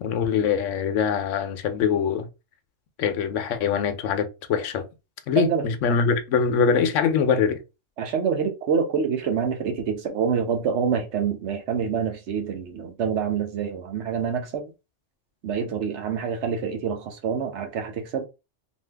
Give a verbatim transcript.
ونقول آه، ده نشبهه بحيوانات وحاجات وحشة. عشان ليه؟ مش ما ما- ما- ما بلاقيش الحاجات دي مبرر يعني. عشان جماهير الكورة كل اللي بيفرق معاه إن فرقتي تكسب. هو ما يغض هو ما يهتم ما يهتمش بقى نفسية اللي قدامه ده عاملة إزاي. هو أهم حاجة إن أنا أكسب بأي طريقة. أهم حاجة أخلي فرقتي لو خسرانة أرجعها تكسب.